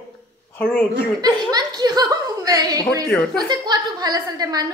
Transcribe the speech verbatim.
হৰো cute ইমান কি হম বহুত cute মই কোৱাটো ভাল আছিল মানুহ